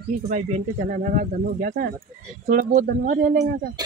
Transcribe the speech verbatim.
ठीक है भाई, बहन के चला लगा धन हो गया था, थोड़ा बहुत धनवा रह लेंगे का।